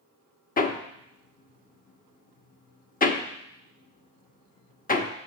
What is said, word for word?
(no speech)